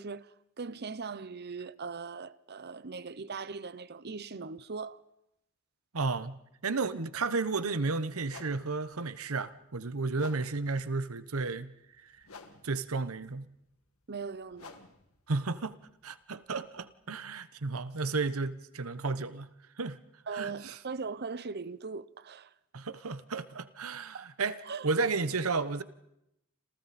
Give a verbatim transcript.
是更偏向于呃呃那个意大利的那种意式浓缩。哦，哎，那我咖啡如果对你没用，你可以试喝喝美式啊。我觉我觉得美式应该是不是属于最最 strong 的一种，没有用的。挺好。那所以就只能靠酒了。呃，喝酒喝的是零度。哎，我再给你介绍，我再